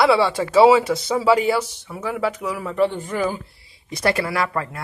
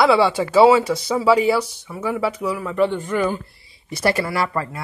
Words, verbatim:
I'm about to go into somebody else. I'm going about to go to my brother's room. He's taking a nap right now.